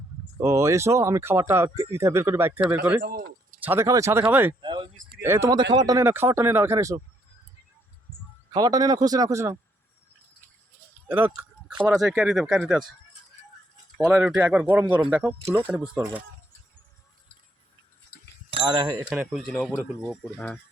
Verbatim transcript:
ও এসো আমি খাবারটা ইথা বের করি, বাইক থেকে বের করি। ছাদে খাবে? ছাদে খাবে? এই তোমাদের খাবারটা নিয়ে নাও, খাবারটা নিয়ে নাও, এখানে এসো, খাবারটা নিয়ে নাও, খুশি নাও, খুশি নাও। এটা খাবার আছে, ক্যারিতে ক্যারিতে আছে, কলাই রুটি একবার গরম গরম, দেখো খুলো, তাহলে বুঝতে পারবো। আর এখানে খুলছি না, ওপরে খুলবো, ওপরে। হ্যাঁ